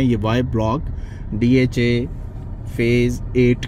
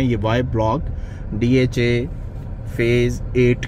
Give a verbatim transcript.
ये Y block D H A phase eight